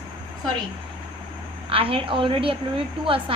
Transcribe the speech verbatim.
sorry I had already uploaded two assignments